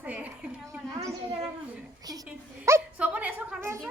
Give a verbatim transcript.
Someone else will come here.